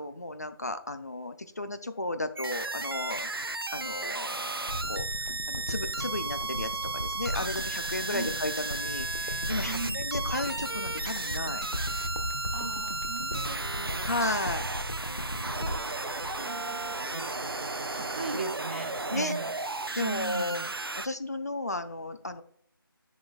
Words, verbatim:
もうなんかあの適当なチョコだとあのあのこうあの粒粒になってるやつとかですね、あれだとひゃくえんぐらいで買えたのに、今ひゃくえんで買えるチョコなんて多分ない。ああ、本当ですか。はい。高いですね。ね。でも私の脳はあのあの